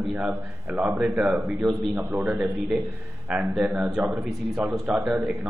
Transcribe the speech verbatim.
We have elaborate uh, videos being uploaded every day, and then uh, geography series also started, economic